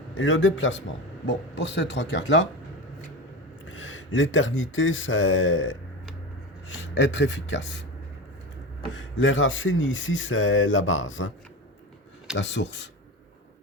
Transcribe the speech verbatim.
et le déplacement. Bon, pour ces trois cartes-là, l'éternité, c'est être efficace. Les racines ici, c'est la base, hein, la source.